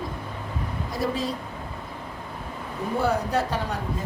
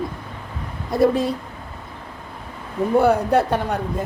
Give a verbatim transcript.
அது எப்படி ரொம்ப இதாக தனமாக இருக்குது.